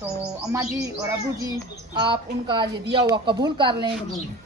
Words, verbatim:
तो अम्मा जी और अबू जी आप उनका ये दिया हुआ कबूल कर लें।